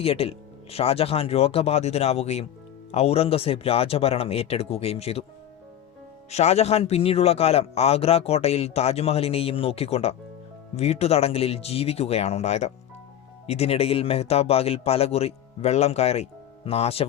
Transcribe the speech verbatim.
എട്ടിൽ ഷാജഹാൻ രോഗബാധിതനാവുകയും ഔറംഗസേബ് രാജഭരണം ഏറ്റെടുക്കുകയും ചെയ്തു. ഷാജഹാൻ പിന്നീടുള്ള കാലം ആഗ്ര കോട്ടയിൽ താജ്മഹലിനെയും നോക്കിക്കൊണ്ട് വീട്ടുതടങ്കലിൽ ജീവിക്കുകയാണുണ്ടായത്. ഇതിനിടയിൽ മെഹ്താബാഗിൽ പലകുറി വെള്ളം കയറി നാശം